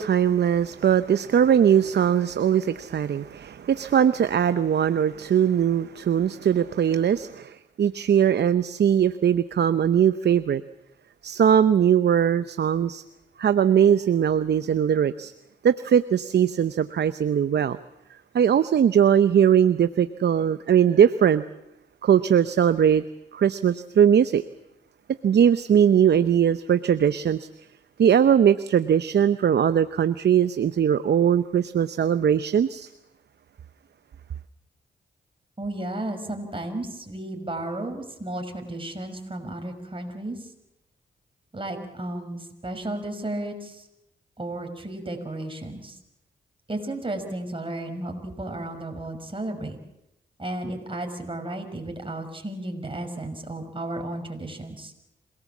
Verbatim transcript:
timeless, but discovering new songs is always exciting. It's fun to add one or two new tunes to the playlist each year and see if they become a new favorite. Some newer songs have amazing melodies and lyrics that fit the season surprisingly well. I also enjoy hearing difficult, I mean different cultures celebrate Christmas through music. It gives me new ideas for traditions. Do you ever mix tradition from other countries into your own Christmas celebrations? Oh, yeah, sometimes we borrow small traditions from other countries, like um, special desserts or tree decorations. It's interesting to learn how people around the world celebrate, and it adds variety without changing the essence of our own traditions.